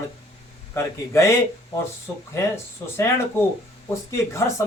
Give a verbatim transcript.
करके गए और सुसैन को उसके घर